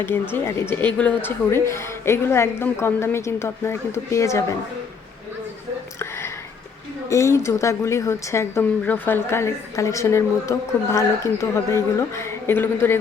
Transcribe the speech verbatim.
গেঞ্জি। আর এই যে এইগুলো হচ্ছে হুডি, এগুলো একদম কম দামে কিন্তু আপনারা কিন্তু পেয়ে যাবেন। এই জুতাগুলি হচ্ছে একদম রোফাল কালেকশনের মতো, খুব ভালো কিন্তু হবে এগুলো এগুলো কিন্তু